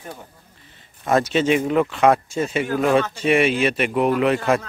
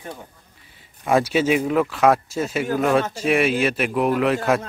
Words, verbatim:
আজকে যেগুলো খাচ্ছে সেগুলো হচ্ছে ইয়েতে গৌলয় খাচ্ছে।